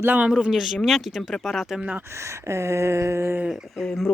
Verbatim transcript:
Dałam również ziemniaki tym preparatem na yy, mróz.